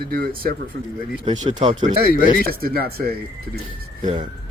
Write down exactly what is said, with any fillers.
to do it separate from you. They should talk to the... Hey, they just did not say to do this. Yeah.